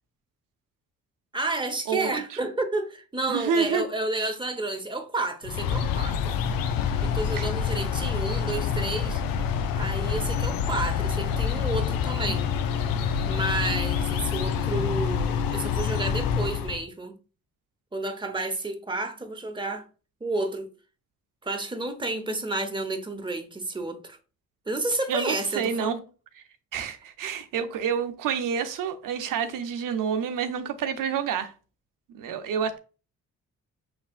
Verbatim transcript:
Ah, acho que é. Outro. Não, não, é, é, o é o Leão dos Ladrões. É o quatro, esse aqui é o quatro. Eu tô jogando direitinho, um, dois, três. Aí esse aqui é o quatro. Esse aqui tem um outro também. Mas esse outro eu só vou jogar depois mesmo. Quando acabar esse quarto, eu vou jogar o outro. Eu acho que não tem o personagem, né? O Nathan Drake, esse outro. Eu não sei se você Eu não conhece, eu tô sei, falando. não. Eu, eu conheço Uncharted de nome, mas nunca parei pra jogar. Eu, eu